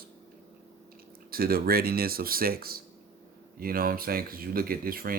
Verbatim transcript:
to the readiness of sex. You know what I'm saying? Because you look at this friend.